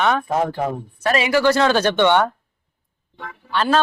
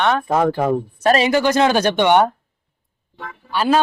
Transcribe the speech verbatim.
కాదు కాదు. సరే ఇంకో క్వశ్చన్ అడుగుతా చెప్తావా? అన్న